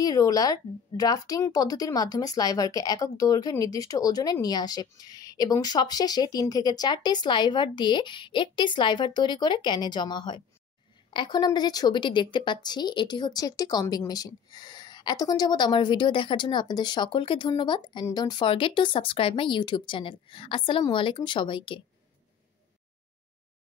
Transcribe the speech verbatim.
Roller drafting পদ্ধতির মাধ্যমে স্লাইভারকে একক দৈর্ঘ্যের নির্দিষ্ট ওজনে নিয়ে আসে এবং সবশেষে তিন থেকে চারটি স্লাইভার দিয়ে একটি স্লাইভার তৈরি করে ক্যানে জমা হয়। এখন আমরা যে ছবিটি দেখতে পাচ্ছি এটি হচ্ছে একটি কম্বিং মেশিন। এতক্ষণ যাবত আমার ভিডিও দেখার জন্য আপনাদের সকলকে ধন্যবাদ and don't forget to subscribe my YouTube channel. আসসালামু আলাইকুম সবাইকে।